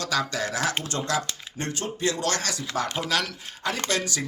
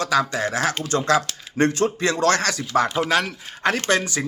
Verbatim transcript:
ก็ตามแต่นะฮะคุณผู้ชมครับหนึ่งชุดเพียงหนึ่งร้อยห้าสิบบาทเท่านั้นอันนี้เป็นสิน